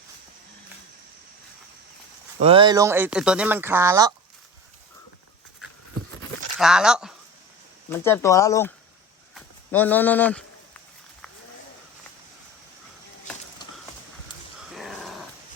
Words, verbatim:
เฮ้ยลงไอไอตัวนี้มันคาแล้วคาแล้วมันเจ็บตัวแล้วลุงโน่นโน่นโน่นโน่น